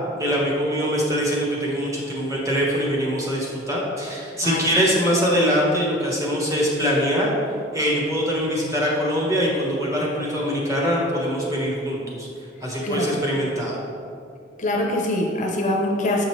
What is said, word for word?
El amigo mío me está diciendo que tengo mucho tiempo en el teléfono y venimos a disfrutar. Si quieres, más adelante lo que hacemos es planear. Eh, yo puedo también visitar a Colombia y cuando vuelva a República Dominicana podemos venir juntos. Así puedes experimentar. Claro que sí, así vamos, que